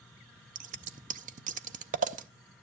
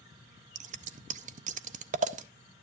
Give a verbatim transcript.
(no speech)